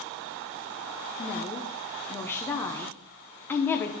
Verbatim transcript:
No, nor should I. I never